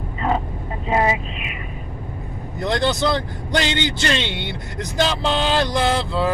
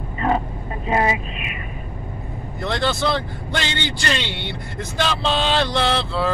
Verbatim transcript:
Oh, Derek. You like that song? Lady Jane is not my lover.